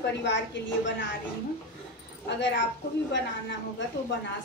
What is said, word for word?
परिवार के लिए बना रही हूँ। अगर आपको भी बनाना होगा तो बना